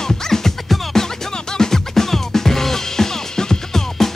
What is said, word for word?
(no speech)